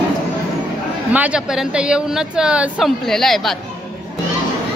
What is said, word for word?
माझ्यापर्यंत येऊनच संपलेला आहे बात.